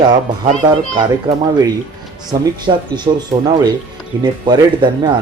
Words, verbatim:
बहारदार कार्यक्रमावेळी समीक्षा किशोर सोनावळे हिने परेड दरम्यान